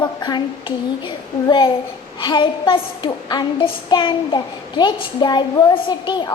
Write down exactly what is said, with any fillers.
Our country will help us to understand the rich diversity